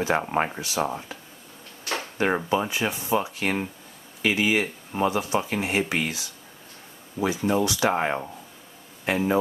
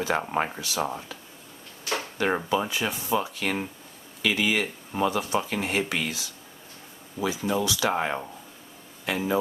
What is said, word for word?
without Microsoft. They're a bunch of fucking idiot motherfucking hippies with no style and no